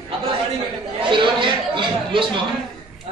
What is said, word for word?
शेरवानी है, लो स्मॉल